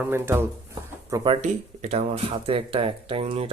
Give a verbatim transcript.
Environmental property. এটা আমার হাতে একটা একটা ইউনিট